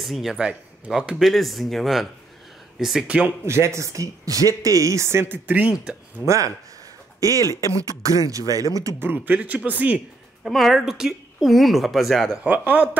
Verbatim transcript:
Belezinha, velho. Olha que belezinha, mano. Esse aqui é um jet ski G T I cento e trinta. Mano, ele é muito grande, velho. É muito bruto. Ele, tipo assim, é maior do que o Uno, rapaziada. Ó, ó, tá.